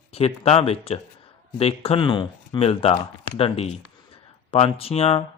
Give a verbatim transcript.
ਖੇਤਾਂ ਵਿੱਚ ਦੇਖਣ ਨੂੰ ਮਿਲਦਾ। ਡੰਡੀ ਪੰਛੀਆਂ